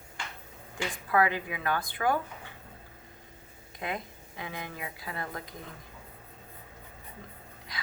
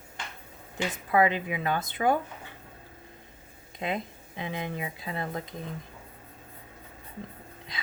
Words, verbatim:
this part of your nostril, okay, and then you're kind of looking